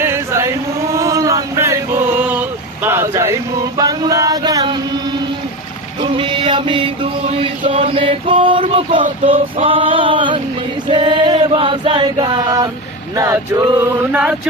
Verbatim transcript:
যাইমু রং গাইব বাজাইমু বাংলা গান তুমি আমি দুইজনে করব কত ফান নিজে বাজাই গান নাচো নাচো